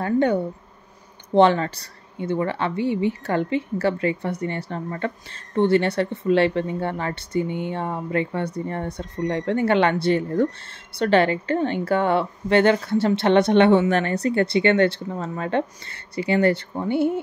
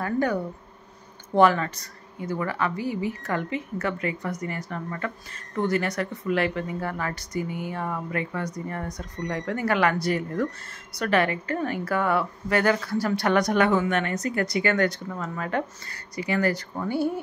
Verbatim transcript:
And walnuts, ఇది కూడా అవి ఇవి కలిపి ఇంకా బ్రేక్ఫాస్ట్ తినేసిన అనమాట. టూ తినేసరికి ఫుల్ అయిపోయింది, ఇంకా నట్స్ తిని బ్రేక్ఫాస్ట్ తిని అదేసరికి ఫుల్ అయిపోయింది, ఇంకా లంచ్ చేయలేదు. సో డైరెక్ట్ ఇంకా వెదర్ కొంచెం చల్ల చల్లగా ఉందనేసి ఇంకా చికెన్ తెచ్చుకున్నాం అనమాట. చికెన్ తెచ్చుకొని